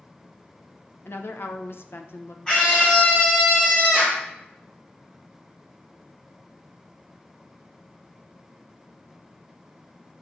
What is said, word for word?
Another hour was spent in looking.